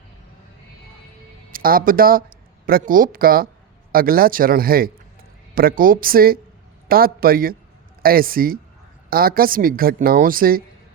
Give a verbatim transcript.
आपदा प्रकोप का अगला चरण है। प्रकोप से तात्पर्य ऐसी आकस्मिक घटनाओं से